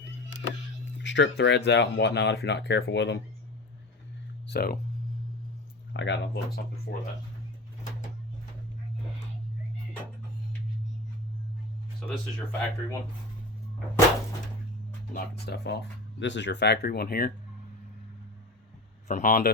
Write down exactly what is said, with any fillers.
strip threads out and whatnot if you're not careful with them. So I got a little something for that. So this is your factory one. Knocking stuff off. This is your factory one here from Honda.